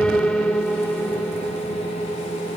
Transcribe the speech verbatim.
(no speech)